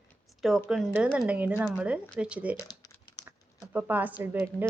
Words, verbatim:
Stock ഉണ്ട് എന്നുണ്ടെങ്കിൽ നമ്മൾ വെച്ച് തരും. അപ്പോൾ പാർസൽ ബേഡിൻ്റെ